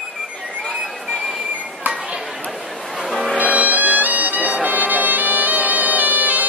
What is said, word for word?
(no speech)